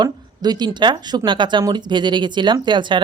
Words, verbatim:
দুই তিনটা শুকনা কাঁচামরিচ ভেজে রেখেছিলাম তেল ছাড়া।